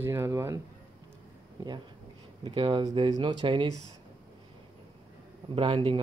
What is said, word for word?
original one, yeah, because there is no Chinese branding